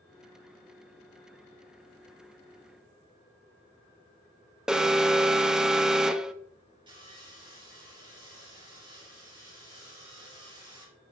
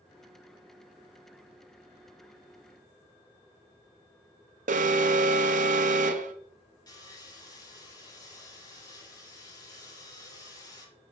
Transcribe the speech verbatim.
(no speech)